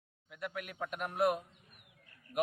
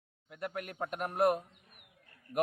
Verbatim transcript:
పెద్దపల్లి పట్టణంలో